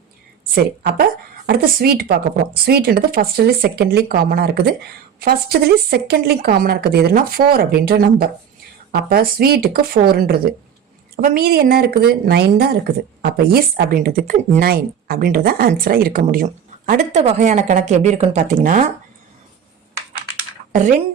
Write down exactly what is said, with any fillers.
சரி, அப்ப அடுத்த ஸ்வீட் பார்க்க போறோம். ஸ்வீட்ன்றது ஃபர்ஸ்ட்லி செகண்ட்லி காமனா இருக்குது. ஃபர்ஸ்ட்லி செகண்ட்லி காமனா இருக்குது எதுனா ஃபோர் அப்படின்ற நம்பர். அப்ப ஸ்வீட்டுக்கு ஃபோர்ன்றது. அப்ப மீதி என்ன இருக்குது? நைன் தான் இருக்குது. அப்ப இஸ் அப்படின்றதுக்கு நைன் அப்படின்றத ஆன்சரா இருக்க முடியும். அடுத்த வகையான கணக்கு எப்படி இருக்குன்னு பாத்தீங்கன்னா, ரெண்டு